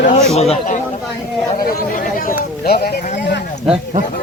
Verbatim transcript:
শুভ যা